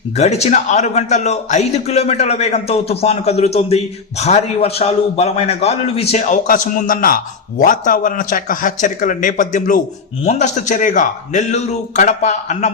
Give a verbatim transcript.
గడిచిన ఆరు గంటల్లో ఐదు కిలోమీటర్ల వేగంతో తుఫాను కదులుతోంది. భారీ వర్షాలు, బలమైన గాలులు వీచే అవకాశం ఉందన్న వాతావరణ శాఖ హెచ్చరికల నేపథ్యంలో ముందస్తు చర్యగా నెల్లూరు, కడప, అన్నమయ్య